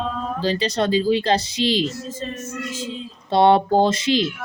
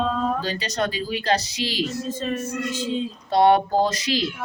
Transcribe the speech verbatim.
দন্তেস দীর্ঘ ইকার শি তপসি